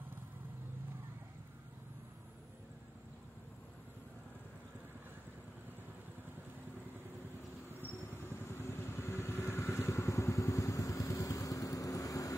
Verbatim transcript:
(no speech)